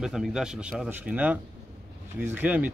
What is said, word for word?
בית המקדש של השראת השכינה, שנזכה